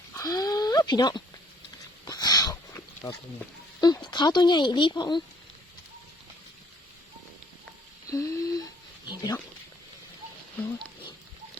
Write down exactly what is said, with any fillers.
พี่น้องข้าวตัวใหญ่ดีพ่อนี่พี่น้อง